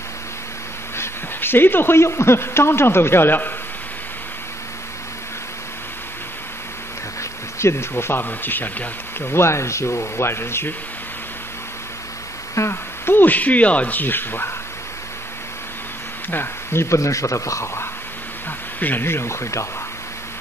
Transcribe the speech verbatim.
谁都会用，张张都漂亮。净土法门就像这样的，这万修万人学啊，不需要技术啊，啊，你不能说它不好啊，啊，人人会照啊。